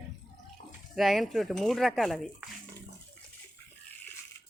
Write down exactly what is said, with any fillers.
Dragon fruit మూడు రకాలు అవి.